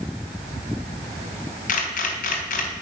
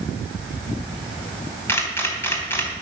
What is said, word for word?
(no speech)